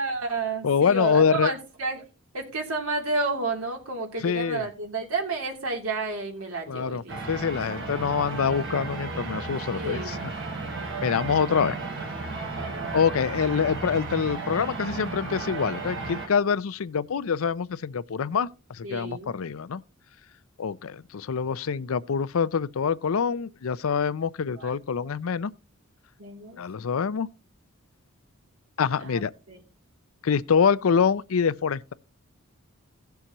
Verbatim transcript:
Ah, O sí, bueno, o o de no, re- es que, es que son más de ojo, ¿no? Como que llegan a sí, la tienda y dame esa y ya y me la llevo y claro. listo. Sí, sí, la gente no anda buscando en internet su Sí. cerveza. Miramos otra vez. Ok, el, el, pro- el- el programa casi siempre empieza igual, ¿ok? Kit Kat versus Singapur, ya sabemos que Singapur es más, así que vamos para Sí. arriba, ¿no? Ok, entonces luego Singapur fue otro Cristóbal Colón, ya sabemos que Cristóbal Igual, Colón es menos, ya menos. lo sabemos. Ajá, Ah, mira, sí. Cristóbal Colón y deforestación.